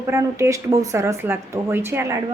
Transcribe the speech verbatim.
ઢોકળાનો test બહુ સરસ લાગતો હોય છે આ લાડવા